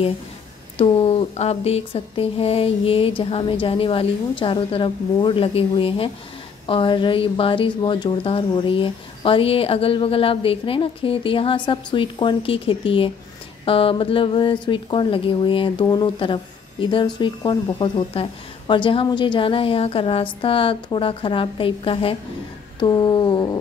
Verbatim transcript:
है। तो आप देख सकते हैं ये जहाँ मैं जाने वाली हूँ चारों तरफ बोर्ड लगे हुए हैं और ये बारिश बहुत ज़ोरदार हो रही है। और ये अगल बगल आप देख रहे हैं ना खेत, यहाँ सब स्वीट कॉर्न की खेती है। आ, मतलब स्वीट कॉर्न लगे हुए हैं दोनों तरफ, इधर स्वीट कॉर्न बहुत होता है। और जहाँ मुझे जाना है यहाँ का रास्ता थोड़ा ख़राब टाइप का है, तो